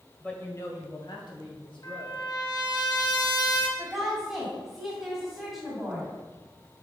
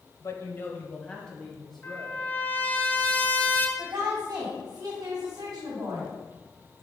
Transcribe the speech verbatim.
But you know you will have to leave this road. For God's sake, see if there's a surgeon aboard.